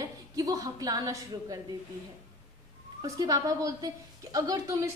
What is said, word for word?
कि वो हकलाना शुरू कर देती है। उसके पापा बोलते कि अगर तुम इस